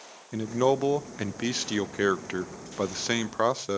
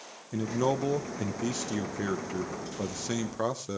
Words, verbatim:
an ignoble and bestial character by the same process.